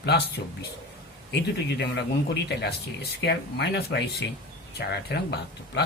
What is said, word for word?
plus চব্বিশ, এই দুটো যদি আমরা গুণ করি তাহলে আসছে স্কোয়ার মাইনাস বাইশে চার আঠেরো বাহাত্তর প্লাস